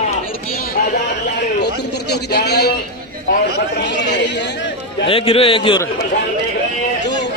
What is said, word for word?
प्रतियोगिता में एक हीरो एक हीरो